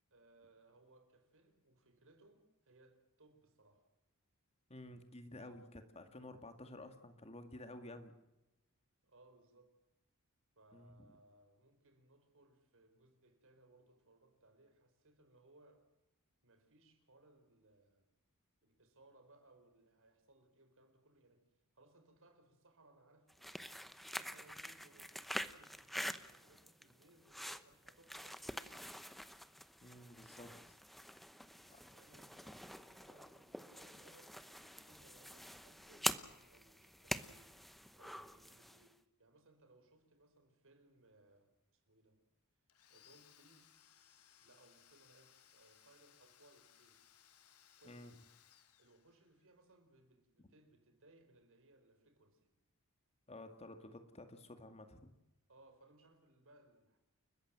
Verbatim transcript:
آه هو كفيلم وفكرته هي توب الصراحه. امم جديدة قوي، كانت في ألفين وأربعتاشر اصلا، فاللي هو جديدة قوي قوي. اه بالظبط. امم فممكن ندخل في الجزء التاني برضه، اتفرجت عليه حسيت ان هو مفيش حوار ال- الإثارة بقى واللي هيحصل لك ايه والكلام ده كله يعني. خلاص انت طلعت في الصحراء، انا عارف الصحراء هتعمل ايه وهتعمل ايه وهتعمل في الليل والصبح هتعمل ايه. امم بالظبط. فالموضوع مختلف شوية عن الافلام ال- يعني مثلا انت لو شفت مثلا فيلم آه، اسمه ايه ده، دونت بريز، لا ولا فيلم انا اسف، سايلنت او كوايت بليز، كوايت امم بليز. الوحوش اللي فيها مثلا ب- بت- بت- بتتضايق من اللي هي الفريكونسي. اه، الترددات بتاعت الصوت عامة. اه فانا مش عارف ال- بقى ال-